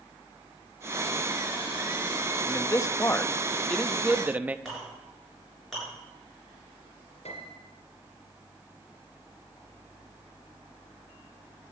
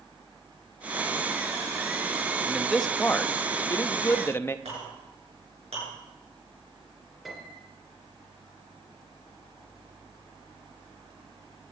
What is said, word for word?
And in this part, it is good that it may...